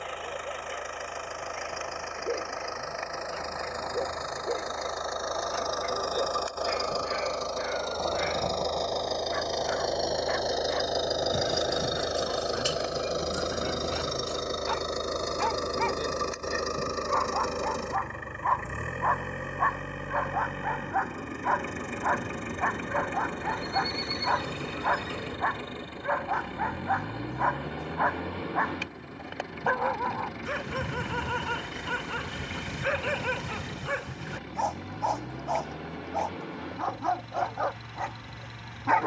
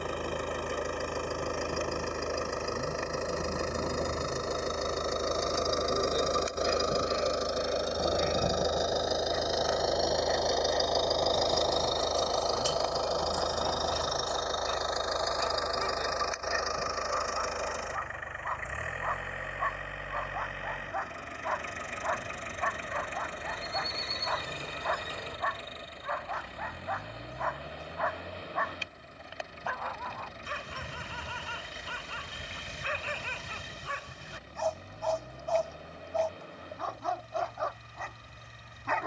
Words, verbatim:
(no speech)